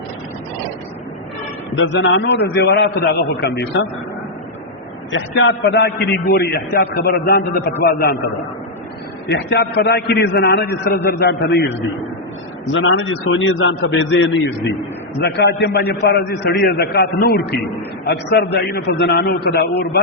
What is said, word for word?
د زنانو د زیوراتو دغه حکم دی ښه احتیاط پدا کې دی ګوري احتیاط خبره ځان ته د فتوا ځان ته ده احتیاط پدا کې دی زنانه چې سره زر ځان ته نه یږدي زنانه چې سونی ځان ته بې ځایه نه یږدي زکات یې باندې فرض دي سړی زکات نه ورکوي اکثر د عینو په زنانو ته دا اور